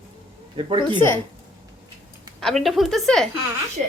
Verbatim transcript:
এরপর কি হবে? আপনিটা ফুলতেছে? হ্যাঁ।